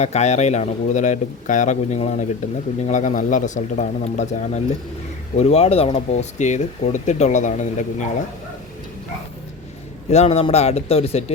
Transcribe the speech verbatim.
കയറയിലാണ് കൂടുതലായിട്ടും കയറ കുഞ്ഞുങ്ങളാണ് കിട്ടുന്നത്. കുഞ്ഞുങ്ങളൊക്കെ നല്ല റിസൾട്ടഡാണ്. നമ്മുടെ ചാനലിൽ ഒരുപാട് തവണ പോസ്റ്റ് ചെയ്ത് കൊടുത്തിട്ടുള്ളതാണ് ഇതിൻ്റെ കുഞ്ഞുങ്ങളെ. ഇതാണ് നമ്മുടെ അടുത്ത ഒരു സെറ്റ്.